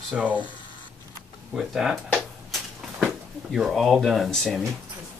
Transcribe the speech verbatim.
So with that, you're all done, Sammy.